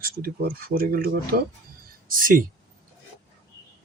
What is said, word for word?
x to the power four equal to কত c